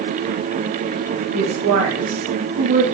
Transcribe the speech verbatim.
His wives, who were